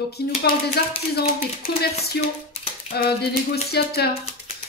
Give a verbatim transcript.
Donc il nous parle des artisans, des commerciaux, euh, des négociateurs,